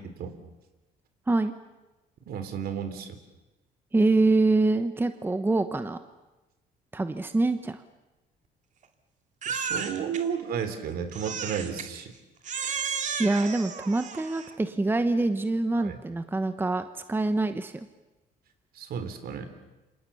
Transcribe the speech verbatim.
えっと、はい。まあそんなもんですよ。へえ、結構豪華な旅ですね、じゃそんなことないですけどね、泊まってないですし。あ。いやー、でも泊まってなくて日帰りで10万っはい。てなかなか使えないですよ。そうですかね。